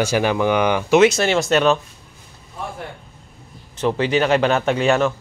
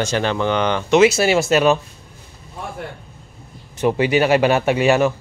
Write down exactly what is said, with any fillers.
Siya na mga two weeks na ni Master, no? Oo, sir. So, pwede na kay banatag liha, no?